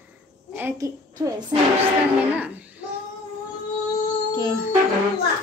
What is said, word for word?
एक तो ऐसा रिश्ता है ना कि